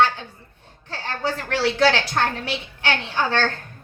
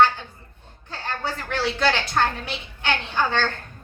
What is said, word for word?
I wasn't really good at trying to make any other